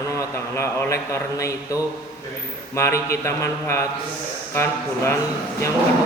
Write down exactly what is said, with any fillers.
Subhanahu wa ta'ala. Oleh karena itu, mari kita manfaatkan bulan yang penuh